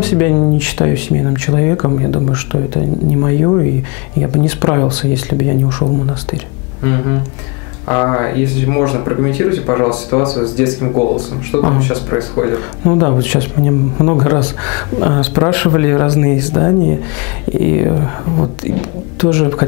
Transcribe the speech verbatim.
Себя не считаю семейным человеком, я думаю, что это не мое, и я бы не справился, если бы я не ушел в монастырь. Угу. А если можно, прокомментируйте, пожалуйста, ситуацию с детским голосом. Что там а. сейчас происходит? Ну да, вот сейчас мне много раз спрашивали разные издания, и вот тоже